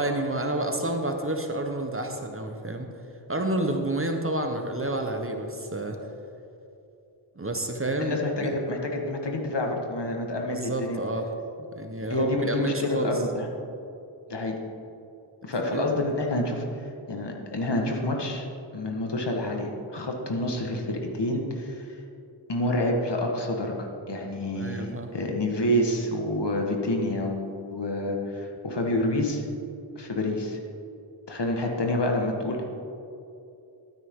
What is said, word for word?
يعني انا اصلا ما بعتبرش ارنولد احسن قوي، فاهم؟ ارنولد هجوميا طبعا لا يعلى عليه، بس بس الناس فاهم. محتاجه محتاجه محتاجين دفاع برضه، ما, ما تأمنش بالظبط الدنيا برضه. اه، يعني هي هو دي ما دي بيأمنش مشكله خالص. ارنولد. ده حقيقي. ف- فالقصد ان احنا هنشوف، يعني ان احنا هنشوف ماتش من الماتشات اللي حاليا خط النص في الفرقتين مرعب لأقصى درجة ايوه يعني. فاهم. آه، نيفيس وفيتينيا و- وفابيو رويز في باريس. تخيل الناحية التانية بقى لما تقول